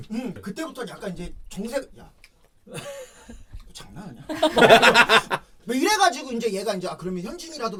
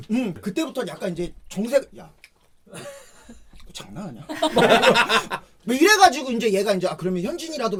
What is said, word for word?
음 그때부터 약간 이제 정색 야 장난 아니야? 뭐 이래가지고 이제 얘가 이제 아 그러면 현진이라도